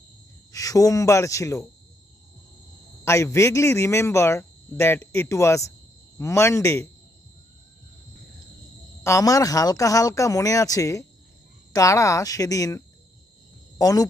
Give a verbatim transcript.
সোমবার ছিল। I vaguely remember that it was Monday. আমার হালকা হালকা মনে আছে কারা সেদিন অনুপ